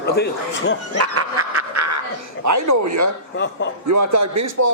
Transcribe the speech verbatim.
I know you. You want to talk baseball?